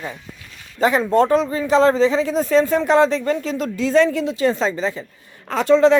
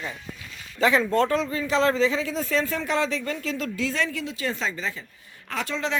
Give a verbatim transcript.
দেখেন bottle green colour, এখানে কিন্তু সেম সেম কালার দেখবেন কিন্তু ডিজাইন কিন্তু চেঞ্জ থাকবে। দেখেন আঁচলটা